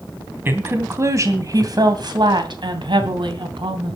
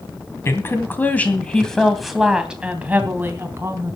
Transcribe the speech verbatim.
In conclusion, he fell flat and heavily upon the